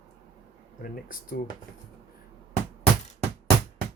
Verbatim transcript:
the next two.